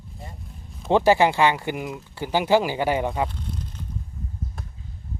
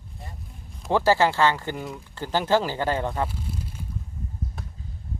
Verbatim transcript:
โคตรแต่ข้างๆขึ้นขึ้นทั้งเทิงนี่ก็ได้หรอครับ